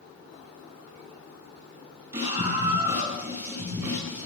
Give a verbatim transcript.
(no speech)